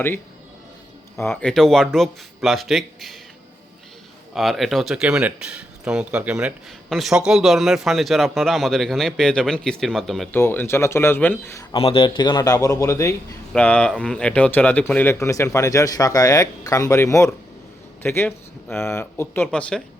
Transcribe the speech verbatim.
এটা wardrobe plastic, আর এটা হচ্ছে ক্যাবিনেট, চমৎকার ক্যাবিনেট। মানে সকল ধরনের ফার্নিচার আপনারা আমাদের এখানে পেয়ে যাবেন কিস্তির মাধ্যমে। তো ইনশাল্লাহ চলে আসবেন। আমাদের ঠিকানাটা আবারও বলে দিই, এটা হচ্ছে রাজীব খান ইলেকট্রনিক্স অ্যান্ড ফার্নিচার, শাখা এক, খানবাড়ি মোড় থেকে উত্তর পাশে